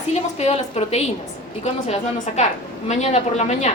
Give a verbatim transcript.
Sí le hemos pedido las proteínas. ¿Y cuándo se las van a sacar? Mañana por la mañana.